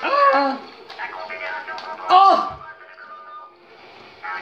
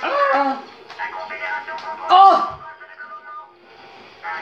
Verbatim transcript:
Oh! Oh!